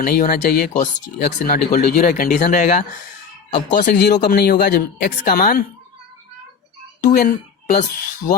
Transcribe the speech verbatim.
नहीं होना चाहिए, cos x not equal to zero एक कंडीशन रहेगा। अब cos x जीरो कब नहीं होगा, जब x का मान टू एन प्लस वन